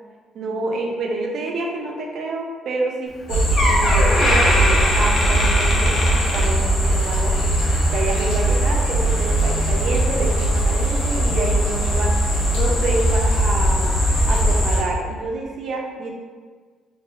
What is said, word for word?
No, eh, bueno, yo te diría que no te creo, pero sí, pues, eh, sí me ha pasado muchas veces que también me han confirmado que allá me iba a llegar, que es un país caliente, de clima caliente, y de ahí no me iba, no se iba a, a separar. Y yo decía,